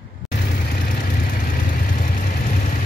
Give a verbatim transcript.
(no speech)